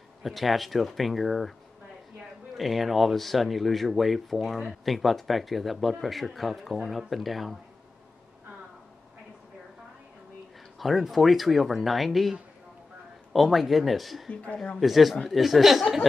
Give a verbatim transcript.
attached to a finger, and all of a sudden you lose your waveform. Think about the fact you have that blood pressure cuff going up and down. one forty-three over ninety? Oh my goodness. Is this, is this